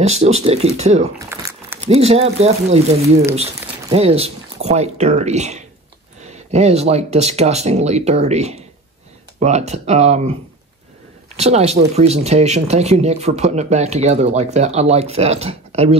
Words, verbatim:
It's still sticky too. These have definitely been used. It is quite dirty. It is like disgustingly dirty. But um, it's a nice little presentation. Thank you, Nick, for putting it back together like that. I like that. I really